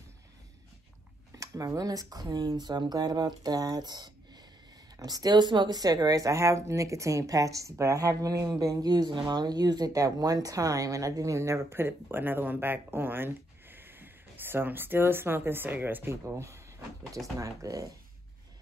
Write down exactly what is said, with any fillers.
My room is clean, so I'm glad about that. I'm still smoking cigarettes. I have nicotine patches, but I haven't even been using them. I only used it that one time, and I didn't even never put it, another one back on. So I'm still smoking cigarettes, people, which is not good.